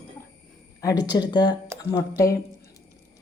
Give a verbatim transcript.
അടിച്ചെടുത്ത മുട്ടയും